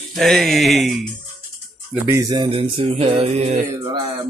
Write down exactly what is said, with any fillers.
Hey, the beast ending too. Hell yeah.